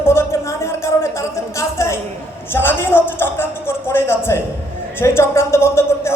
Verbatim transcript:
পদক্ষেপ না নেওয়ার কারণে তারা তো কাজ দেয়, সারাদিন হচ্ছে চক্রান্ত করে যাচ্ছে। সেই চক্রান্ত বন্ধ করতে